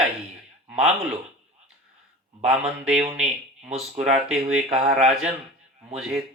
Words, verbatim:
चाहिए, मांग लो। बामन देव ने मुस्कुराते हुए कहा, राजन मुझे